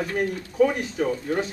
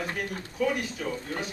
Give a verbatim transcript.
はじめに小堀市長よろしく